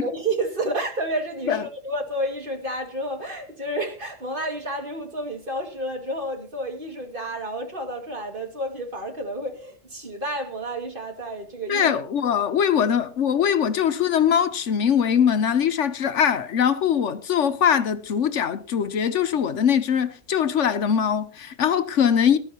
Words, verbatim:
有意思的，特别是你说如果作为艺术家之后，就是蒙娜丽莎这幅作品消失了之后，你作为艺术家然后创造出来的作品反而可能会取代蒙娜丽莎在这个。对，我为我的我为我救出的猫取名为蒙娜丽莎之二，然后我作画的主角主角就是我的那只救出来的猫，然后可能